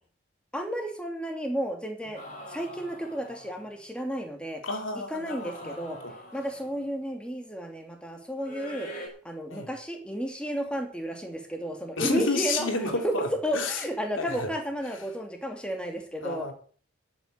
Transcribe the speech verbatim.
あんまりそんなにもう全然、最近の曲が私あんまり知らないので、行かないんですけど、まだそういうね、ビーズはね、またそういう、あの、昔、古のファンっていうらしいんですけど、その古の、古のファン。そう、あの、多分お母様ならご存知かもしれないですけど、